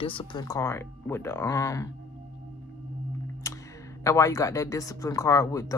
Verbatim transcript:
discipline card with the um. That's why you got that discipline card with the